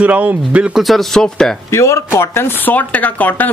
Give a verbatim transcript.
बिल्कुल sir soft है, pure cotton, सौ टका कॉटन।